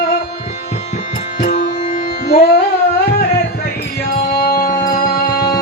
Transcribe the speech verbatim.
मोर